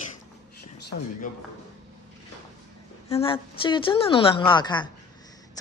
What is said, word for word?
像云个。看它这个真的弄得很好看。